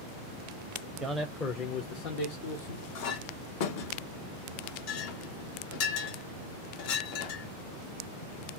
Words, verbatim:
John F. Pershing was the Sunday school student.